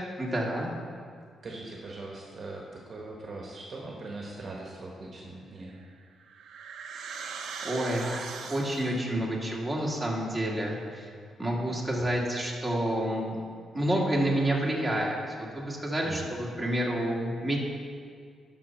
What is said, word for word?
Да. Скажите, пожалуйста, такой вопрос. Что вам приносит радость в обычном дне? Ой, очень-очень много чего на самом деле. Могу сказать, что многое на меня влияет. Вот вы бы сказали, что, вот, к примеру,